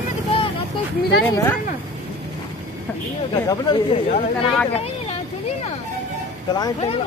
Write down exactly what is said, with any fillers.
मिला नहीं ना चलिए ना चलाएं।